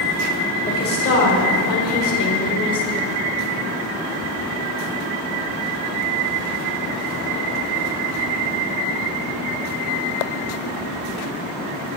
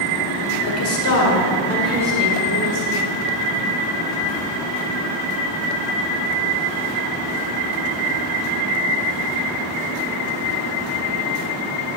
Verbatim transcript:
like a star unhastening in the mist.